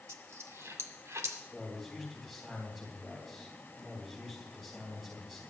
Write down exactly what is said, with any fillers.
I was used to the silence of the rice. I was used to the silence of the sun.